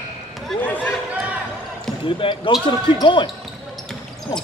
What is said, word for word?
Get it back. Go to the keep going.